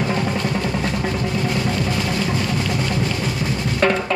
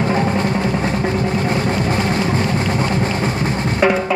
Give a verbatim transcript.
(no speech)